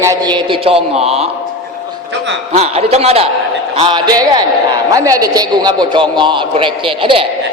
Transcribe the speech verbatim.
Haji itu congok. Congok? Ha, ada congok tak? Ha, ada kan? Ha, mana ada cikgu ngapa congok, bracket? Ada?